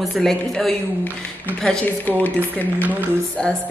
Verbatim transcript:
So like if ever you you purchase gold, this can, you know, those uh